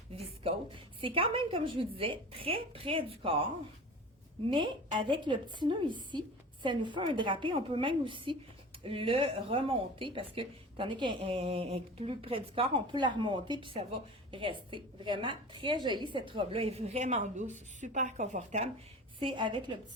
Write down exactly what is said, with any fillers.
viscose. C'est quand même, comme je vous disais, très près du corps, mais avec le petit nœud ici, ça nous fait un drapé. On peut même aussi le remonter parce que, tandis qu'un est plus près du corps, on peut la remonter puis ça va rester vraiment très joli. Cette robe-là est vraiment douce, super confortable. C'est avec le petit